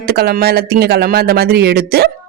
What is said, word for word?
ஞாயிற்றுக்கிழமை இல்லை திங்கக்கிழமை அந்த மாதிரி எடுத்து